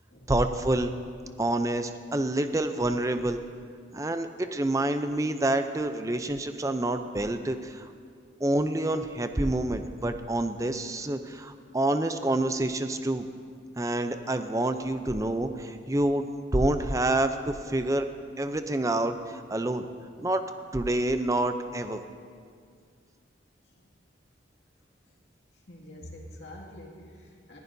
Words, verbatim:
Thoughtful, honest, a little vulnerable, and it reminded me that uh, relationships are not built only on happy moment but on this uh, honest conversations too. And I want you to know you don't have to figure everything out alone, not today, not ever. Yes, exactly.